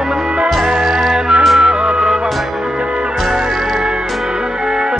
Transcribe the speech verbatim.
มันแม่นประวัติจะใส่